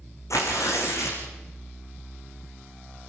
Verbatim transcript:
(no speech)